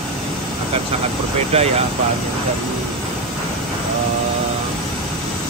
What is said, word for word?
akan sangat berbeda ya bahannya dari uh,